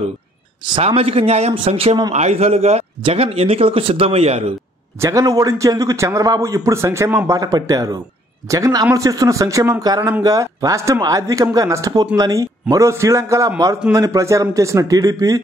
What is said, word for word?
సామాజిక న్యాయం, సంక్షేమం ఆయుధాలుగా జగన్ ఎన్నికలకు సిద్ధమయ్యారు. జగన్ ఓడించేందుకు చంద్రబాబు ఇప్పుడు సంక్షేమం బాట పట్టారు. జగన్ అమలు చేస్తున్న సంక్షేమం కారణంగా రాష్ట్రం ఆర్థికంగా నష్టపోతుందని, మరో శ్రీలంకలా మారుతుందని ప్రచారం చేసిన టీడీపీ